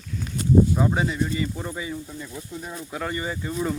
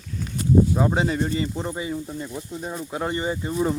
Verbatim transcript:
તો આપણે એને વિડીયો પૂરો કરી હું તમને એક વસ્તુ દેખાડું. કરળિયો એ કેવડું